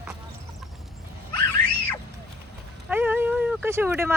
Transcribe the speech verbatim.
अयो अयो अयो कशी उडी मार